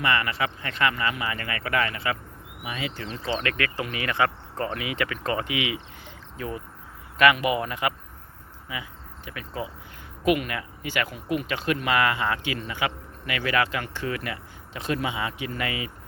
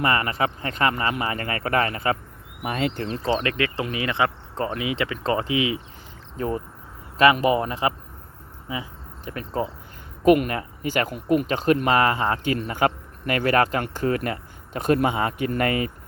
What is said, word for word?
มานะครับให้ข้ามน้ำมายังไงก็ได้นะครับมาให้ถึงเกาะเล็กๆตรงนี้นะครับเกาะนี้จะเป็นเกาะที่อยู่กลางบ่อนะครับนะจะเป็นเกาะกุ้งเนี่ยนิสัยของกุ้งจะขึ้นมาหากินนะครับในเวลากลางคืนเนี่ยจะขึ้นมาหากินใน